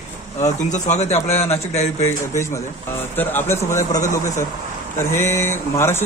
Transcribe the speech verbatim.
तुमचं स्वागत आहे आपल्या नाशिक डायरी पेज मध्ये. तर आपल्यासोबत आहे प्रगत लोके सर. तर हे महाराष्ट्र